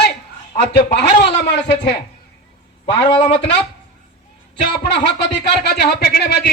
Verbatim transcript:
अब जो बाहर वाला माणस है, बाहर वाला मतलब जो अपना हक अधिकार का जो फेकने बाजी